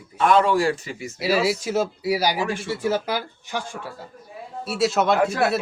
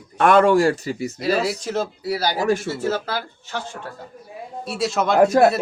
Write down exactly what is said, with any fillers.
আরং এর three piece, এটা rate ছিল এর আগে ছিল আপনার সাতশো টাকা। ঈদে সবার